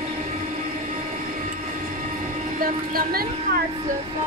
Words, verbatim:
The, the many parts